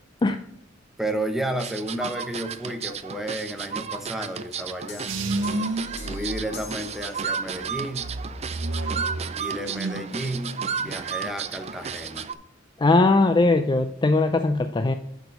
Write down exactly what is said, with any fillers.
Pero ya la segunda vez que yo fui, que fue en el año pasado, yo estaba allá, fui directamente hacia Medellín y de Medellín viajé a Cartagena. Ah, breve, yo tengo una casa en Cartagena.